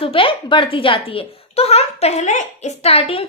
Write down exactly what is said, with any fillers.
तुम्हें बढ़ती जाती है। तो हम पहले स्टार्टिंग